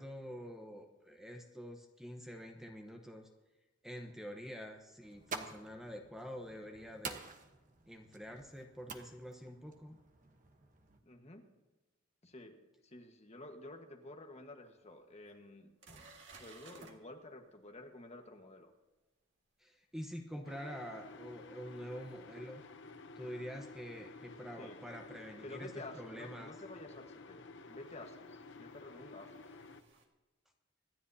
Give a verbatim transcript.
estos quince veinte minutos, en teoría, si funcionara adecuado, debería de enfriarse, por decirlo así un poco. Uh-huh. Sí, sí, sí, sí. Yo lo, yo lo que te puedo recomendar es eso. Eh, pero igual te, te podría recomendar otro modelo. Y si comprara un, un nuevo modelo, tú dirías que, que para, sí. para prevenir estos Asus, problemas... No te vayas a H P, vete a Asus. Yo te recomiendo Asus.